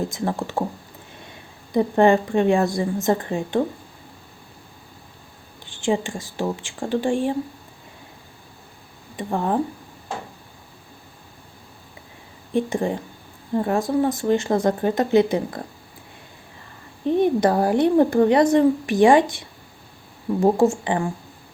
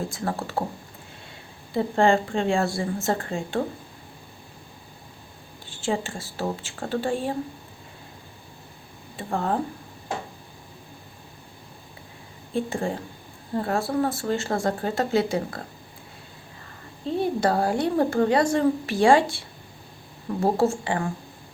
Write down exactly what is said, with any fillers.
на кутку. Тепер прив'язуємо закриту. Ще три стовпчика додаємо. Два. І три. Разом у нас вийшла закрита клітинка. І далі ми пров'язуємо п'ять букв М.